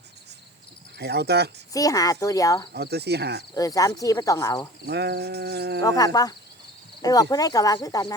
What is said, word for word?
ให้เอาตาสี่หาตัวเดียวเอาตัวสี่หาเออสามสี่ไม่ต้องเอาเออบอกคักปะไปบอกคนได้กับว่าคือกันนะ